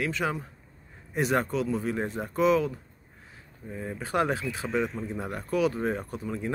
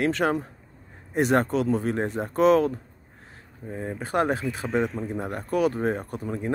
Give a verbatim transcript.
שם, איזה אקורד מוביל לאיזה אקורד, בכלל איך מתחברת מנגינה לאקורד ואקורד מנגינה.